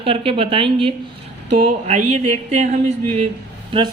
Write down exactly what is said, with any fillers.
करके बताएंगे। तो आइए देखते हैं हम इस